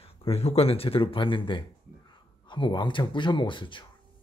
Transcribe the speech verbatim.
그런 효과는 제대로 봤는데 한번 왕창 부셔 먹었었죠.